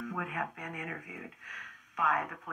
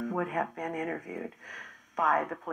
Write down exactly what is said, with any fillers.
would have been interviewed by the police.